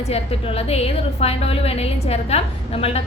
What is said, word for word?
ചേർത്തിട്ടുള്ളത്. ഏത് refined oil വേണമെങ്കിലും ചേർക്കാം. നമ്മളുടെ